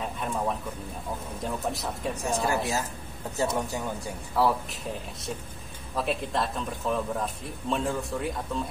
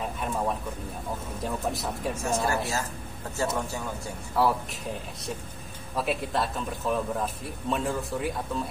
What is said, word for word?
Hermawan Kurnia. Oke, jangan lupa di subscribe, subscribe ya, pencet lonceng-lonceng. Oke, sip. Oke, kita akan berkolaborasi, menelusuri atau